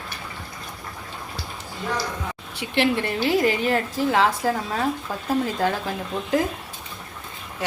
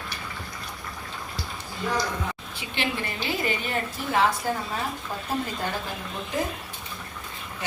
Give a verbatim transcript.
Chicken gravy ready ஆகிடுச்சு. லாஸ்ட்டில் நம்ம கொத்தமல்லி தழை கொஞ்சம் போட்டு